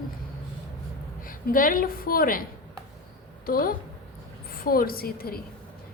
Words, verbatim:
Girl four है तो four सी three.